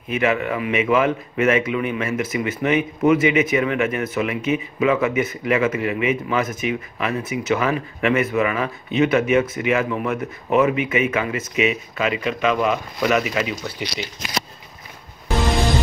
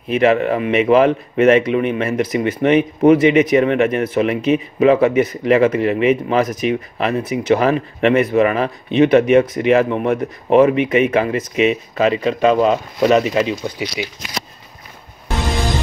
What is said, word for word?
हीराराम मेघवाल, विधायक लुणी महेंद्र सिंह बिश्नोई, पूर्व JDA chairman Rajendra Solanki, block अध्यक्ष लियाकत अली अंग्रेज, महासचिव आनंद सिंह चौहान, रमेश बोराना, यूथ अध्यक्ष रियाज मोहम्मद और भी कई कांग्रेस के कार्यकर्ता व पदाधिकारी उपस्थित थे।